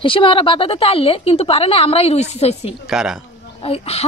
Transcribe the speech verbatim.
সেই সময় ওরা বাধা দিতে আনলে কিন্তু পারে না, আমরাই রুইছি হয়েছি কারা